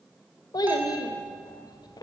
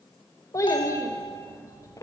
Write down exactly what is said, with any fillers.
Olha, amigo.